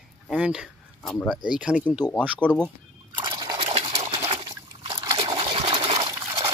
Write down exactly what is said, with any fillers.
And আমরা এইখানে কিন্তু ওয়াশ করব।